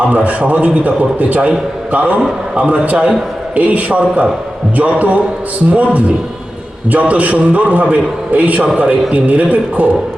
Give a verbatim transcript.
আমরা সহযোগিতা করতে চাই, কারণ আমরা চাই এই সরকার যত স্মুথলি, যত সুন্দরভাবে এই সরকার একটি নিরপেক্ষ